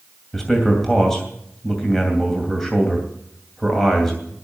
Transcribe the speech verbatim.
Miss Baker paused, looking at him over her shoulder, her eyes